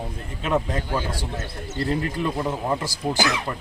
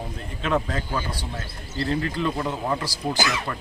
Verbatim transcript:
ఉంది. ఇక్కడ back waters ఉన్నాయి. ఈ రెండింటిలో కూడా వాటర్ స్పోర్ట్స్ ఏర్పాటు